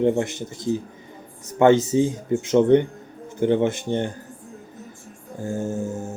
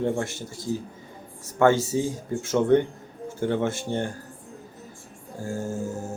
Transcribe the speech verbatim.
Właśnie taki spicy, pieprzowy, które właśnie yy,